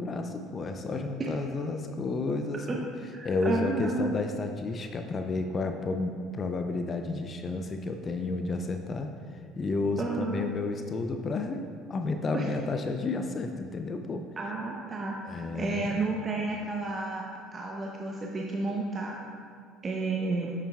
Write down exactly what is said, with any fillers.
Braço, pô, é só juntando as coisas. Eu uso a questão da estatística para ver qual é a pro- probabilidade de chance que eu tenho de acertar. E eu uso também o meu estudo para aumentar a minha taxa de acerto, entendeu, pô? Ah, tá. É, não tem aquela aula que você tem que montar. é,